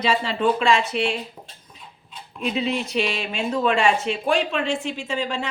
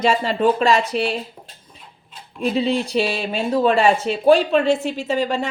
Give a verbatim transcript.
જાતના ઢોકળા છે, ઈડલી છે, મેંદુ વડા છે, કોઈ પણ રેસીપી તમે બનાવો